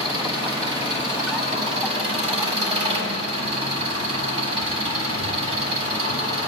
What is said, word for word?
(no speech)